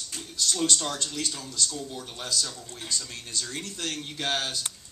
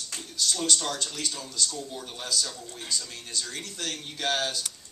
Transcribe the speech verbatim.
slow starts, at least on the scoreboard, the last several weeks. I mean, is there anything you guys